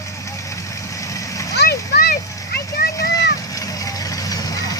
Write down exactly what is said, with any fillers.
Boys, boys, I don't know.